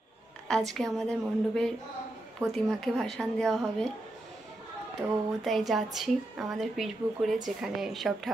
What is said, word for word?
आज के आमादेर मंडपेर प्रतिमाके भाषण देওয়া হবে, तो ताई जाচ্ছি आमादेर पीठपुकुरे जेखाने सब